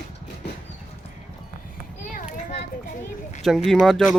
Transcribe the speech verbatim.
ਚੰਗੀ ਮੱਝ ਆ